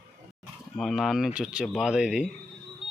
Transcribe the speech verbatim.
మా నాన్న నుంచి వచ్చే బాధ ఇది.